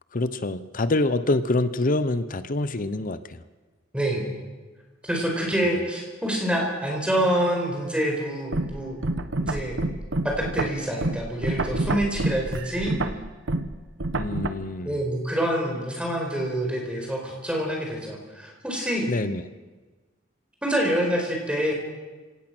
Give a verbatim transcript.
그렇죠. 다들 어떤 그런 두려움은 다 쪼금씩 있는 것 같아요. 네. 그래서 그게 혹시나 안전 문제도 뭐 인제 맞닥뜨리지 않을까. 뭐 예를 들어 소매치기라든지 네 음. 뭐 그런 뭐 상황들에 대해서 걱정을 하게 되죠. 혹시 네네. 혼자 여행 가실 때